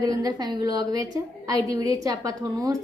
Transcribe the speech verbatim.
Gurinder family vlog ਵਿੱਚ ਅੱਜ ਦੀ video 'ਚ ਆਪਾਂ ਤੁਹਾਨੂੰ